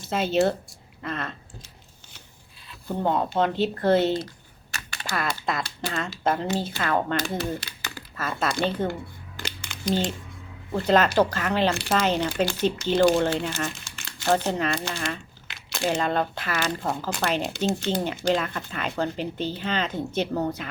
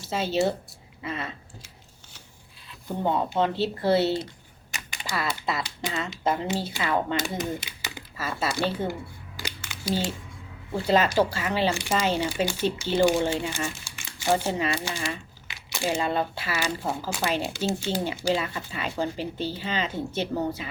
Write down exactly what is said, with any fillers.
ไส้เยอะนะคะคุณหมอพรทิพย์เคยผ่าตัดนะคะตอนนั้นมีข่าวออกมาคือผ่าตัดนี่คือมีอุจจาระตกค้างในลำไส้นะเป็นสิบกิโลเลยนะคะเพราะฉะนั้นนะคะเวลาเราทานของเข้าไปเนี่ยจริงๆเนี่ยเวลาขับถ่ายควรเป็นตีห้าถึงเจ็ดโมงเช้า